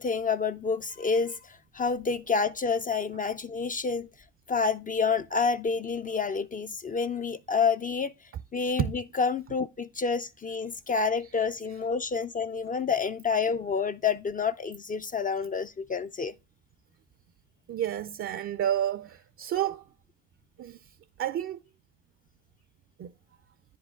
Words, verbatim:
thing about books is how they catch us our imagination far beyond our daily realities. When we uh, read, we become to picture screens, characters, emotions, and even the entire world that do not exist around us, we can say. Yes, and uh, so I think